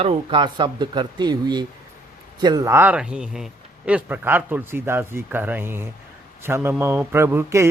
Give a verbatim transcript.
का शब्द करते हुए चिल्ला रहे हैं। इस प्रकार तुलसीदास जी कह रहे हैं, क्षणमो प्रभु के